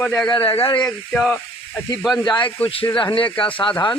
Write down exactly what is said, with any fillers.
और अगर अगर एक तो अथी बन जाए कुछ रहने का साधन